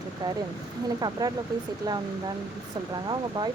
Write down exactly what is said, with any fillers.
இருக்காரு. எனக்கு அப்ராடில் போய் செட்டில் ஆகணுன்னு தான் சொல்கிறாங்க. அவங்க பாய்